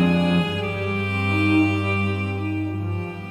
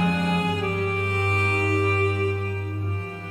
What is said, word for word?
(no speech)